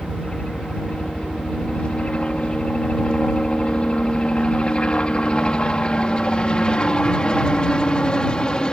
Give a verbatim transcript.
(no speech)